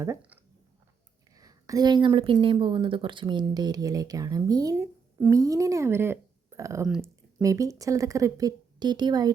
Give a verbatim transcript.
അത് കഴിഞ്ഞ് നമ്മൾ പിന്നെയും പോകുന്നത് കുറച്ച് മീനിൻ്റെ ഏരിയയിലേക്കാണ്. മീൻ മീനിനെ അവർ മേ ബി ചിലതൊക്കെ റിപ്പീറ്റേറ്റീവായിട്ട്